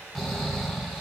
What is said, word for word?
(no speech)